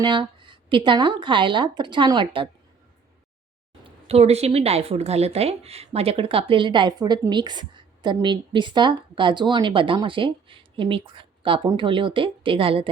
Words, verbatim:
पिताना खायला तर छान वाटतात. थोडेसे मी ड्रायफ्रूट घालत आहे. माझ्याकडे कापलेले ड्रायफ्रूट आहेत मिक्स. तर मी पिस्ता, काजू आणि बदाम असे हे मिक्स कापून ठेवले होते ते घालत आहे.